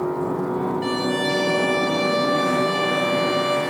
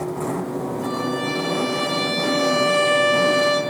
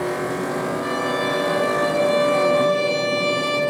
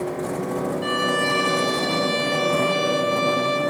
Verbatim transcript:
(no speech)